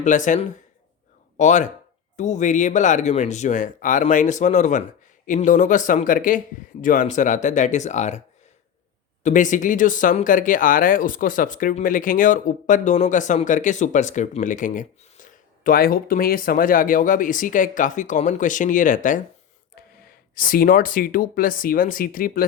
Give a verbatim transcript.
Plus N, और two variable arguments जो हैं आर माइनस वन और वन, इन दोनों का सम करके जो आंसर आता है दैट इज़ आर। तो बेसिकली जो सम करके आ रहा है उसको सबस्क्रिप्ट में लिखेंगे और ऊपर दोनों का सम करके सुपरस्क्रिप्ट में लिखेंगे। तो आई होप तुम्हें ये समझ आ गया होगा। अब इसी का एक काफ़ी कॉमन क्वेश्चन ये रहता है, सी not C two plus C one C three plus